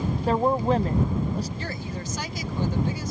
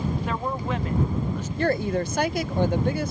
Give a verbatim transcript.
There were women. You're either psychic or the biggest